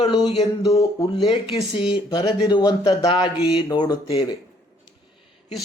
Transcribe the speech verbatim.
ಎಂದು ಉಲ್ಲೇಖಿಸಿ ಬರೆದಿರುವಂಥದ್ದಾಗಿ ನೋಡುತ್ತೇವೆ.